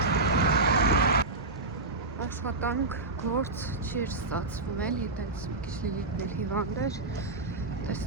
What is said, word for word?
Աշխատանք, գործ չի ստացվում էլի, այդպես մի քիչ Լիլիթն էլ հիվանդ էր, այդպես